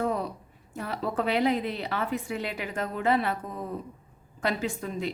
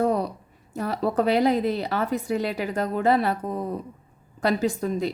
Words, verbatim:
So ఒకవేళ ఇది office రిలేటెడ్గా కూడా నాకు కనిపిస్తుంది.